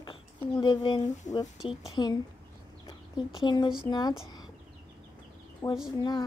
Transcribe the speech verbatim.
living with the king. The king was not was not